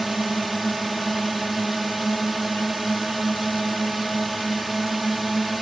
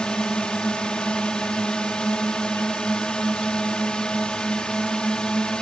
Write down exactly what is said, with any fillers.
(no speech)